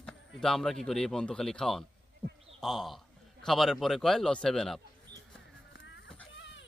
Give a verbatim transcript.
কিন্তু আমরা কি করি, এই পর্যন্ত খালি খাওয়ান। আ খাবারের পরে কয় ল সেভেন আপ।